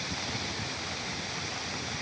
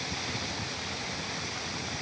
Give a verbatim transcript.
(no speech)